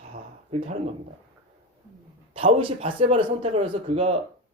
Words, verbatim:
자, 그렇게 하는 겁니다. 다윗이 밧세바를 선택을 해서 그가